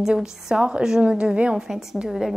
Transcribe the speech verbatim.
vidéo qui sort, je me devais en fait d'allumer